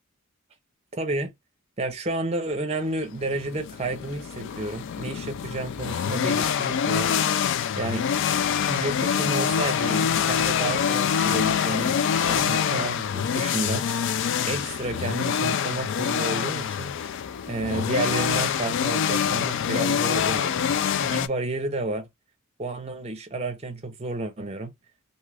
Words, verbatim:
Tabii. Ya şu anda önemli derecede kaygılı hissediyorum. Ne iş yapacağım konusunda belirsizlik var. Yani yurt dışında olsaydım ülkemde daha kolay gidebileceğimi düşünüyorum. Ama yurt dışında ekstra kendimi kanıtlamak zorunda olduğum için eee diğerlerinden karşılaştırmak biraz zor oluyor. Dil bariyeri de var. Bu anlamda iş ararken çok zorlanıyorum.